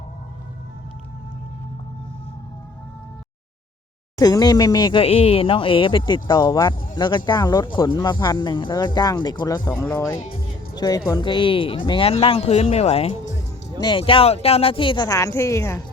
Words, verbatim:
ถึงนี่ไม่มีเก้าอี้น้องเอ๋ไปติดต่อวัดแล้วก็จ้างรถขนมาพันหนึ่งแล้วก็จ้างเด็กคนละสองร้อยช่วยขนเก้าอี้ไม่งั้นนั่งพื้นไม่ไหวนี่เจ้าเจ้าหน้าที่สถานที่ค่ะ